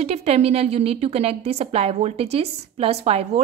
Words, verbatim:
terminal you need to connect the supply voltages plus five volt